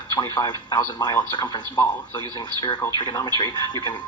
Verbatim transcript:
twenty-five thousand mile circumference ball. So using spherical trigonometry, you can